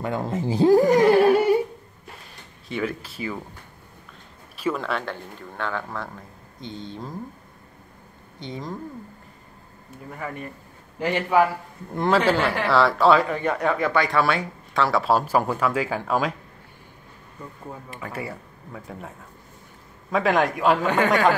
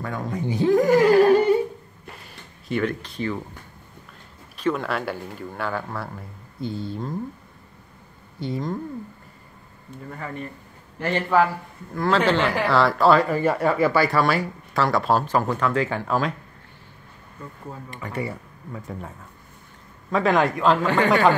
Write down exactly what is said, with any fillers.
ไม่ต้องอะไรนี้he very cute cute นะแต่ลิงอยู่น่ารักมากเลยอิ่มอิ่มยิ้มไม่เท่านี้เดี๋ยวเห็นฟันไม่เป็นไรอ่าอ๋ออย่าอย่าไปทำไหมทำกับพร้อมสองคนทำด้วยกันเอาไหมรบกวนบอกไปไม่เป็นไรนะไม่เป็นไรอยู่อันไม่ไม่ทำ